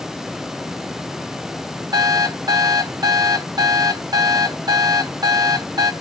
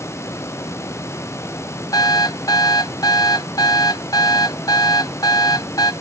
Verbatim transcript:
(no speech)